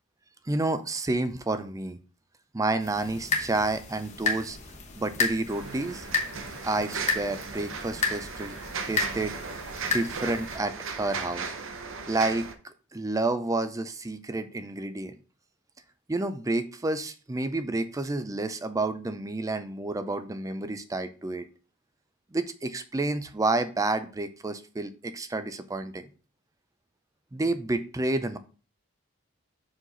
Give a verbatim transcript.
You know, same for me. My nanny's chai and those buttery rotis, I swear breakfast tasted, tasted different at her house. Like love was a secret ingredient. You know, breakfast, maybe breakfast is less about the meal and more about the memories tied to it, which explains why bad breakfast feel extra disappointing. They betray the